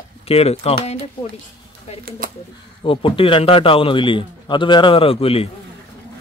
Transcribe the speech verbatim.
കേട്. ആ ഓ പൊട്ടി രണ്ടായിട്ടാവുന്നതില്ലേ? അത് വേറെ വേറെ വെക്കൂല്ലേ?